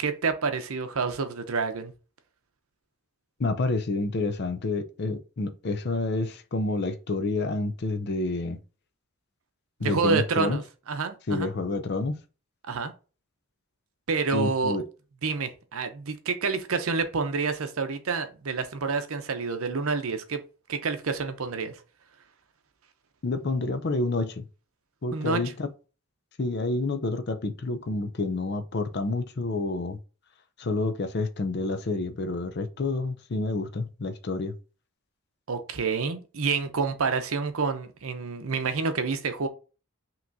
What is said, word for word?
¿Qué te ha parecido House of the Dragon? Me ha parecido interesante. Eh, no- esa es como la historia antes de, De de Juego Game de of Thrones. Tronos. Ajá, Sí, de ajá, Juego de Tronos. ajá. Y pues, Pero dime, ah, di- ¿qué calificación le pondrías hasta ahorita de las temporadas que han salido? Del uno al diez, ¿qué, qué calificación le pondrías? le pondría por ahí un ocho. Porque Un ahí ocho. está, sí, hay uno que otro capítulo como que no aporta mucho, o solo lo que hace es extender la serie, pero el resto sí me gusta, la historia. Ok. Y en comparación con, en, me imagino que viste juego.